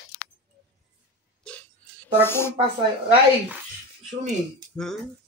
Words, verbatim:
তোরা কোন পাশায় এই সুমি হুম